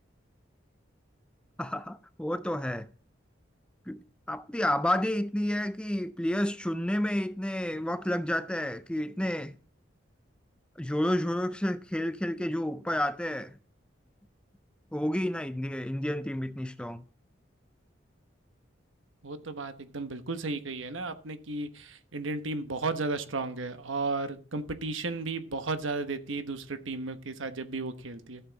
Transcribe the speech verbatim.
वो तो है। अपनी आबादी इतनी है कि प्लेयर्स चुनने में इतने वक्त लग जाता है कि इतने जोरों जोरों से खेल खेल के जो ऊपर आते हैं, होगी ना इंडिया इंडियन टीम इतनी स्ट्रांग। वो तो बात एकदम बिल्कुल सही कही है ना आपने कि इंडियन टीम बहुत ज़्यादा स्ट्रांग है और कंपटीशन भी बहुत ज़्यादा देती है दूसरे टीमों के साथ जब भी वो खेलती है।